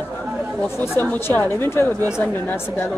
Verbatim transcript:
ofuuse mukyala ebintu ebyo byozannyo n'asigala